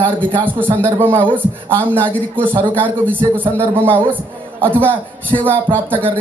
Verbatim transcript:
विकासको सन्दर्भमा होस्, आम नागरिकको सरोकारको विषयको सन्दर्भमा होस् अथवा सेवा प्राप्त गर्ने